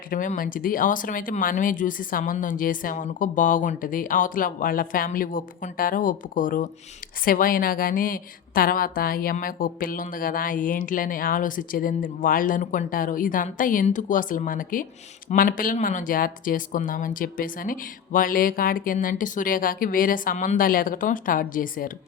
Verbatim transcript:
పెట్టడమే మంచిది. అవసరమైతే మనమే చూసి సంబంధం చేసామనుకో బాగుంటుంది. అవతల వాళ్ళ ఫ్యామిలీ ఒప్పుకుంటారో ఒప్పుకోరు. శివ అయినా కానీ తర్వాత ఈ అమ్మాయికి ఒక పిల్ల ఉంది కదా ఏంట్లని ఆలోచించేది వాళ్ళు అనుకుంటారు. ఇదంతా ఎందుకు అసలు మనకి, మన పిల్లని మనం జాగ్రత్త చేసుకుందామని చెప్పేసి అని వాళ్ళు ఏ కాడికి ఏంటంటే సూర్యకాకి వేరే సంబంధాలు ఎదగటం స్టార్ట్ చేశారు.